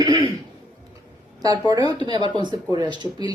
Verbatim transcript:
তারপরেও তুমি আবার কনসেপ্ট করে আসছো, পিল